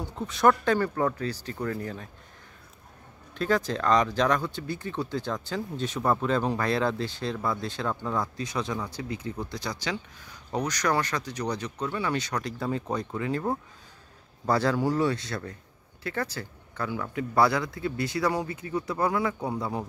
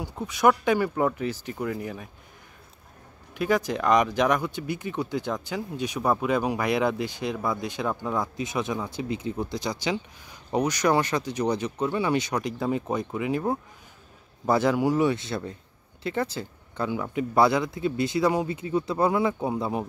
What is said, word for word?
খুব শর্ট টাইমে plot registry করে নিয়ে নেয়। ঠিক আছে, আর যারা হচ্ছে বিক্রি করতে চাচ্ছেন, যেসব আপুরা এবং ভাইয়েরা দেশের বা দেশের আপনার আত্মীয় স্বজন আছে বিক্রি করতে চাচ্ছেন, অবশ্যই আমার সাথে যোগাযোগ করবেন, আমি সঠিক দামে ক্রয় করে নিব বাজার মূল্য হিসাবে। ঠিক আছে, কারণ আপনি বাজারের থেকে বেশি দামও বিক্রি করতে পারবেন না, কম দামও